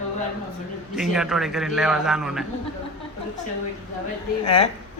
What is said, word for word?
ટીંગા ટોળી કરીને લેવા જવાનું ને હે